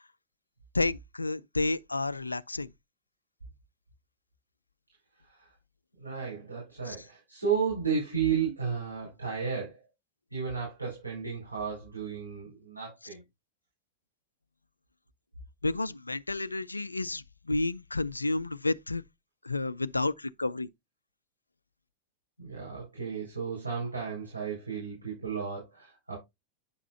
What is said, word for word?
think uh, they are relaxing. Right, that's right. So they feel uh, tired even after spending hours doing nothing. Because mental energy is being consumed with uh, without recovery. Yeah, okay. So sometimes I feel people are